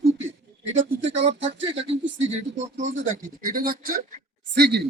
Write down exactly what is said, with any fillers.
তুতে, এটা তুতে কালার থাকছে, এটা কিন্তু সি গ্রিন, একটু ক্লোজে দেখি, এটা যাচ্ছে সি গ্রিন।